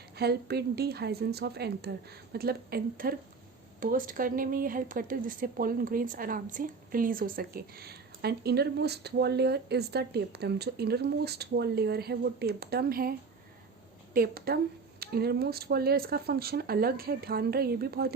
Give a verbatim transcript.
Help in डिहाइजेंस of anther, मतलब anther burst करने में ये हेल्प करते हैं जिससे पोलन ग्रेन्स आराम से रिलीज़ हो सके। And inner most wall layer is the टेप्टम, जो इनर मोस्ट वॉल लेयर है वो टेप्टम है। टेप्टम इनर मोस्ट वॉल लेयर, इसका फंक्शन अलग है, ध्यान रहे, ये भी बहुत